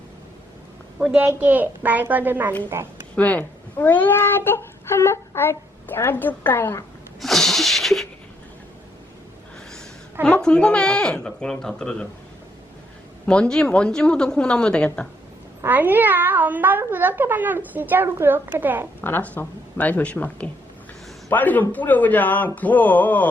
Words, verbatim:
उद्या के बायकोने मानताय 왜? 우리한테 한번 어줄 거야. 엄마 궁금해. 콩나물 다 떨어져. 먼지 먼지 묻은 콩나물 되겠다. 아니야, 엄마가 그렇게 만나면 진짜로 그렇게 돼. 알았어, 말 조심할게. 빨리 좀 뿌려 그냥 부어.